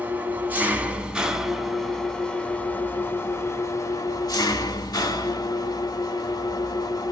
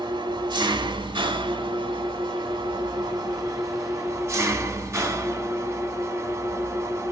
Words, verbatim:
(no speech)